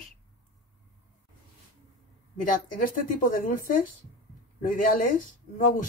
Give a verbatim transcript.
Mirad, en este tipo de dulces lo ideal es no abusar